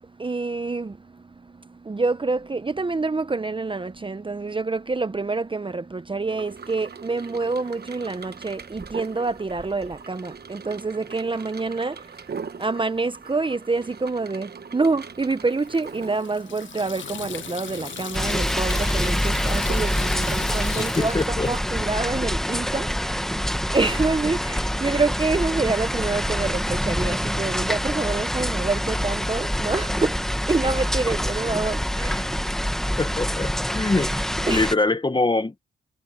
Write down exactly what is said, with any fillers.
Y yo creo que, yo también duermo con él en la noche, entonces yo creo que lo primero que me reprocharía es que me muevo mucho en la noche y tiendo a tirarlo de la cama. Entonces de que en la mañana amanezco y estoy así como de, no, y mi peluche, y nada más volteo a ver como a los lados de la cama y el pobre peluche está así, y el está tirado en el piso. Entonces yo creo que eso sería lo primero que me reprocharía, así que ya por favor deja de moverte tanto, ¿no? Y no me tires, por favor. Literal es como